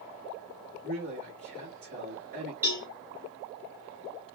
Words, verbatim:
Really, I can't tell anything.